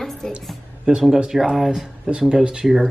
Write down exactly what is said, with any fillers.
Gymnastics. This one goes to your eyes. This one goes to your